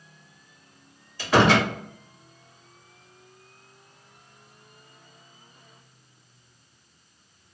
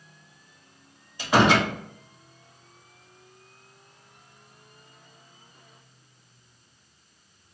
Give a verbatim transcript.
(no speech)